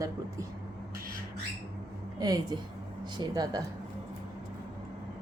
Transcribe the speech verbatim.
তার প্রতি। এই যে সেই দাদা